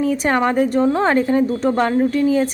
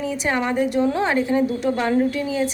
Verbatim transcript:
নিয়েছে আমাদের জন্য, আর এখানে দুটো বান রুটি নিয়েছে।